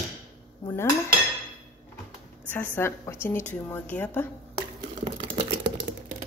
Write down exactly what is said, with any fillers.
Mnaona? Sasa wacheni tuimwage hapa.